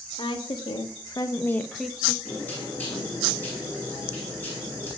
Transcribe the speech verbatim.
I sit here. Presently it creeps with me.